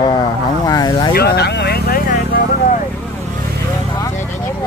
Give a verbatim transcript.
À, không ai lấy hết.